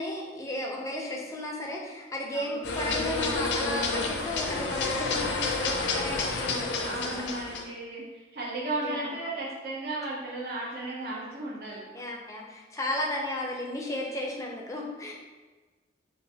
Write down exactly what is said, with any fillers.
ఏ ఒకవేళ స్ట్రెస్ ఉన్నా సరే అది గేమ్ పరంగా హెల్తీగా ఉండాలంటే ఖచ్చితంగా వాళ్ళ పిల్లలు ఆటలనేది ఆడుతూ ఉండాలి. యాహ్! యాహ్! చాలా ధన్యవాదాలు ఇన్ని షేర్ చేసినందుకు.